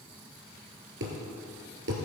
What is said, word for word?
(no speech)